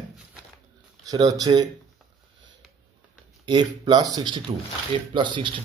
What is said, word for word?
সেটা হচ্ছে F plus sixty two F plus sixty